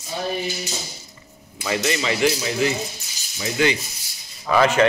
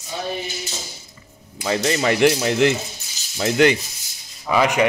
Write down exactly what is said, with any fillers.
Mai dă-i, mai dă-i, mai dă-i, mai dă-i. Așa.